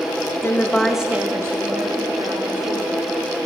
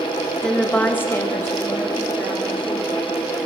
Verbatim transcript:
Then the bystanders